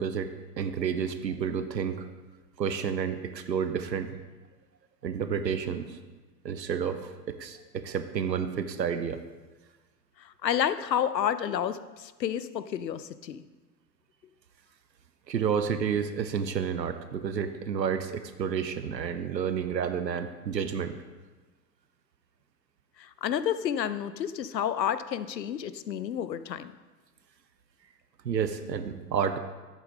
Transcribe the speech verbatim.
because it encourages people to think, question, and explore different interpretations instead of ex- accepting one fixed idea. I like how art allows space for curiosity. Curiosity is essential in art because it invites exploration and learning rather than judgment. Another thing I've noticed is how art can change its meaning over time. Yes, and art